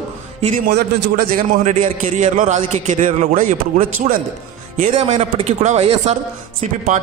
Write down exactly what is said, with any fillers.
ఇది మొదటి నుంచి కూడా జగన్మోహన్ రెడ్డి గారి కెరియర్లో, రాజకీయ కెరియర్లో కూడా ఎప్పుడు కూడా చూడండి. ఏదేమైనప్పటికీ కూడా వైఎస్ఆర్ సిపి పార్టీ